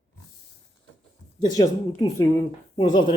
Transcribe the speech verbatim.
Я сейчас тут стою, может завтра